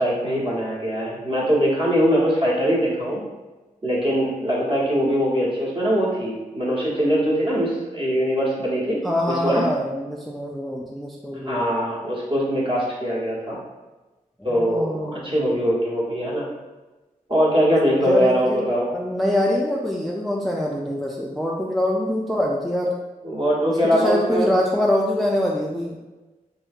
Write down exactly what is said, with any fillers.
Type में ही बनाया गया है। मैं तो देखा नहीं हूँ, मैं बस फाइटर ही देखा हूँ, लेकिन लगता है कि वो भी वो भी अच्छी है। उसमें ना वो थी मनोषी चिल्लर जो थी ना, मिस यूनिवर्स बनी थी, हाँ हाँ मिस हाँ वर्ल्ड। हाँ, मैंने सुना है मिस वर्ल्ड। हाँ, उसको उसमें कास्ट किया गया था। तो अच्छी मूवी होगी वो भी, है ना। और क्या क्या देख रहे हो क्या यार, और देखते बताओ। हैं? नई आ रही है क्या कोई? अभी कौन सा आने वाली नहीं? वैसे वॉर टू के अलावा भी कोई तो आ रही थी यार। वॉर टू के इसकी तो अलावा शायद कोई उसमें राजकुमार राव की भी आने वाली है कोई।